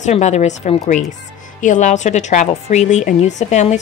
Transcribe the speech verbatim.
her mother is from Greece. He allows her to travel freely and use the family's